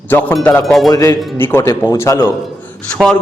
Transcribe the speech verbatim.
যখন তারা কবরের নিকটে পৌঁছালো, স্বর্গ